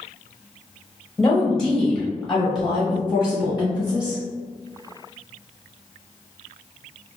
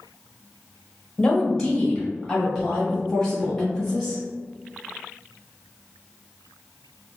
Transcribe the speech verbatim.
No, indeed, I replied with forcible emphasis.